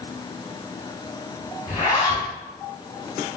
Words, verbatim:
(no speech)